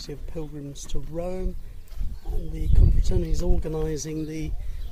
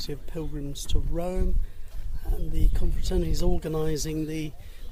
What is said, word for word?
of pilgrims to Rome, and the Confraternity is organising the